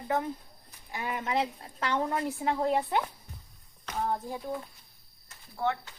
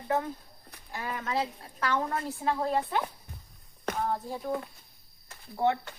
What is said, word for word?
একদম মানে টাউনৰ নিচিনা হৈ আছে যেহেতু গড